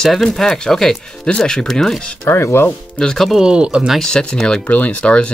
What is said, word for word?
Seven packs. Okay, this is actually pretty nice. All right, well, there's a couple of nice sets in here, like Brilliant Stars